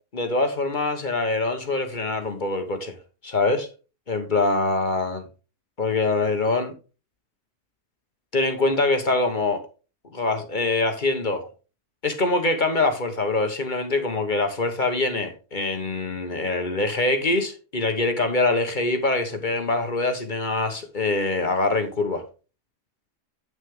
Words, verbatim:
De todas formas, el alerón suele frenar un poco el coche, ¿sabes? En plan... Porque el alerón... Ten en cuenta que está como... eh, haciendo... Es como que cambia la fuerza, bro. Es simplemente como que la fuerza viene en el eje X y la quiere cambiar al eje Y para que se peguen más las ruedas y tengas eh, agarre en curva.